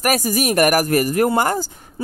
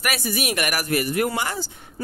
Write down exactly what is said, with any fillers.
Estressezinho, galera, às vezes, viu? Mas